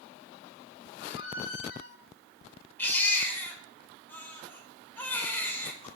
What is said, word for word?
(no speech)